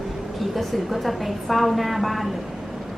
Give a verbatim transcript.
ผีกระสือก็จะไปเฝ้าหน้าบ้านเลย